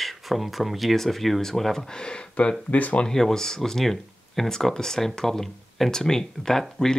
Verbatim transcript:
from, from years of use, whatever. But this one here was, was new, and it's got the same problem. And to me, that really